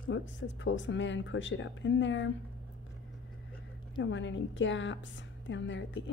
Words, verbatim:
Whoops, let's pull some in, push it up in there. We don't want any gaps down there at the